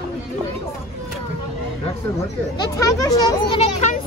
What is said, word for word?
The tiger shrim's gonna come